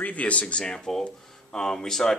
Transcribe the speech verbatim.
previous example, um, we saw